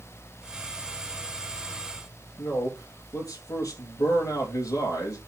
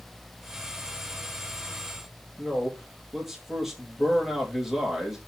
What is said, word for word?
No, let's first burn out his eyes